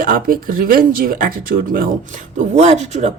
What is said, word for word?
आप एक revenge attitude में हो तो वो एटीट्यूड